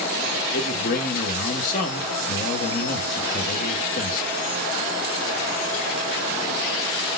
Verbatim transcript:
It was raining around some. They are running nuts. It's probably expensive.